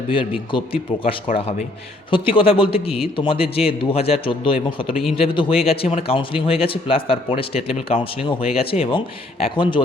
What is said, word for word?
ইন্টারভিউয়ের বিজ্ঞপ্তি প্রকাশ করা হবে। সত্যি কথা বলতে কি, তোমাদের যে দু হাজার চোদ্দো এবং সতেরো ইন্টারভিউ তো হয়ে গেছে, মানে কাউন্সিলিং হয়ে গেছে, প্লাস তারপরে স্টেট লেভেল কাউন্সিলিংও হয়ে গেছে এবং এখন